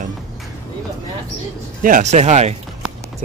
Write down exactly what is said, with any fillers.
Yeah, say hi.